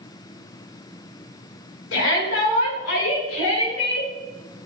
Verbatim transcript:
ten thousand? Are you kidding me?